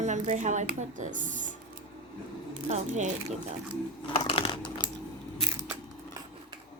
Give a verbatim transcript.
Remember how I put this. Oh, here you go.